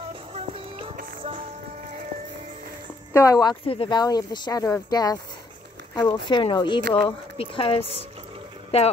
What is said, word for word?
Though I walk through the valley of the shadow of death, I will fear no evil, because